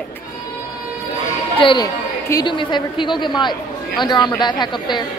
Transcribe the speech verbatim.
Jaden, can you do me a favor? Can you go get my Under Armour backpack up there?